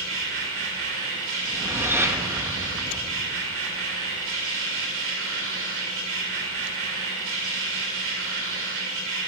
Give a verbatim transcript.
(no speech)